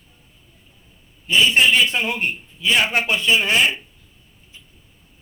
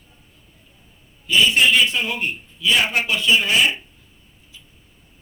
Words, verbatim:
यहीं से रिएक्शन होगी। ये आपका क्वेश्चन है